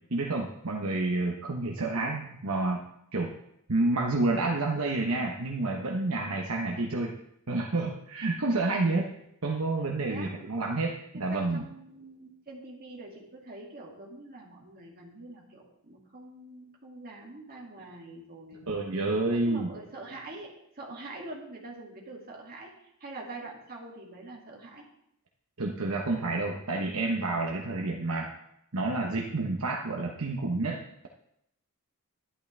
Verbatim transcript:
Thì biết không, mọi người ờ, không hề sợ hãi và kiểu mặc dù là đã giăng dây rồi nha nhưng mà vẫn nhà này sang nhà kia chơi. Không sợ hãi gì hết, không có vấn Thế đề gì á? phải lo lắng hết. Thế Dạ xem vâng. trong trên tivi là chị cứ thấy kiểu giống như là mọi người gần như là kiểu không không dám ra ngoài rồi, Trời nói chung là ơi. mọi người sợ hãi ấy, sợ hãi luôn, người ta dùng cái từ sợ hãi, hay là giai đoạn sau thì mới là sợ hãi. Thực thực ra không phải đâu, tại vì em vào là cái thời điểm mà nó là dịch bùng phát gọi là kinh khủng nhất.